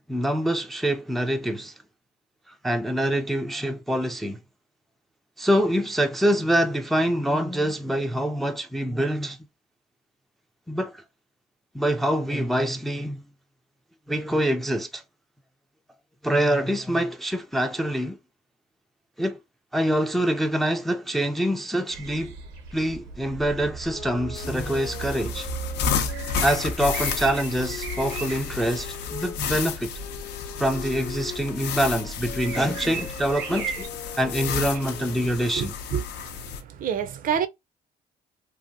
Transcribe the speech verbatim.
Numbers shape narratives, and a narrative shape policy. So, if success were defined not just by how much we build, but by how we wisely we coexist, priorities might shift naturally. Yet, I also recognize that changing such deeply embedded systems requires courage, as it often challenges powerful interests that benefit from the existing imbalance between unchecked development and environmental degradation. Yes, correct.